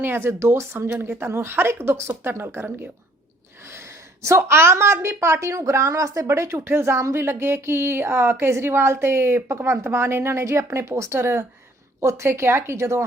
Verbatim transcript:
ਨੇ as a ਦੋਸਤ ਸਮਝਣਗੇ, ਤੁਹਾਨੂੰ ਹਰ ਇੱਕ ਦੁੱਖ ਸੁੱਖ ਤੁਹਾਡੇ ਨਾਲ ਕਰਨਗੇ ਉਹ। ਸੋ ਆਮ ਆਦਮੀ ਪਾਰਟੀ ਨੂੰ ਗਿਰਾਉਣ ਵਾਸਤੇ ਬੜੇ ਝੂਠੇ ਇਲਜ਼ਾਮ ਵੀ ਲੱਗੇ ਕਿ ਕੇਜਰੀਵਾਲ ਤੇ ਭਗਵੰਤ ਮਾਨ ਇਹਨਾਂ ਨੇ ਜੀ ਆਪਣੇ ਪੋਸਟਰ ਉੱਥੇ ਕਿਹਾ ਕਿ ਜਦੋਂ